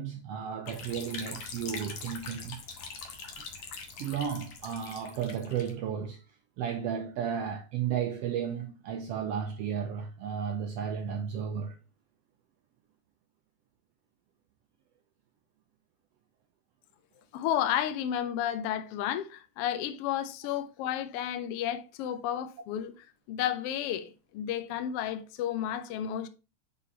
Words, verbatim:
uh, that really makes you thinking long uh, after the credit rolls. Like that uh, indie film I saw last year, uh, The Silent Observer. Oh, I remember that one. Uh, it was so quiet and yet so powerful. The way they conveyed so much emotion.